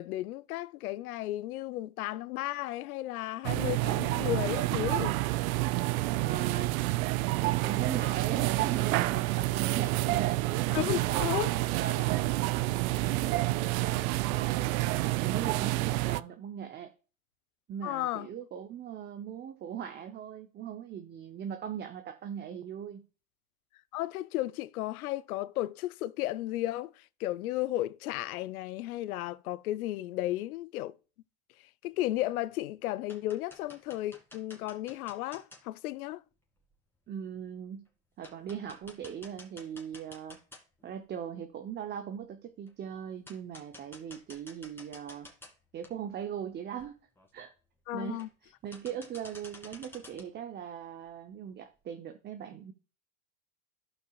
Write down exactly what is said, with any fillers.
Đến các cái ngày như mùng tám tháng ba ấy, hay là hai mươi chín tháng mười các thứ. Không có. Hoạt động văn nghệ. Mà, Ờ. kiểu, cũng, ơ, muốn phụ họa thôi, cũng hông có gì nhiều, nhưng mà công nhận là tập văn nghệ thì vui. Ơ, thế trường chị có hay có tổ chức sự kiện gì không? Kiểu như hội trại này, hay là có cái gì đấy, kiểu, cái kỷ niệm mà chị cảm thấy nhớ nhất trong thời, ừm, còn đi học á, học sinh á? Ừm, hồi còn đi học của chị, ơ, thì, ờ, thật ra trường thì cũng lâu lâu cũng có tổ chức đi chơi, nhưng mà tại vì chị thì, ờ, kiểu, cũng hông phải gu chị lắm, Ờ. nên nên ký ức lớn lớn nhất của chị thì chắc là ví dụ gặp tìm được mấy bạn